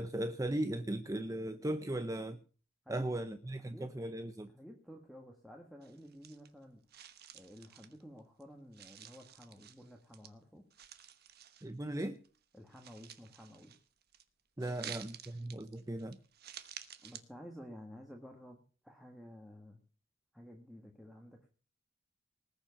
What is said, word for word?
ف- فريق ال- ال- التركي ولا هجيب قهوة الأمريكان هجيب كافي ولا إيه بالظبط؟ هجيب تركي، اه بس عارف انا ايه اللي بيجي مثلا؟ آه، اللي حبيته مؤخرا، آه، اللي هو الحموي، بن الحموي، عارفه؟ البن ليه؟ الحموي، اسمه الحموي. لا لا مش فاهم قصدك إيه، لا. بس عايزة يعني عايز اجرب حاجة حاجة جديدة كده عندك.